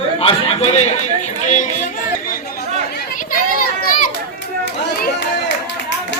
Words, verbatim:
आशिकमध्ये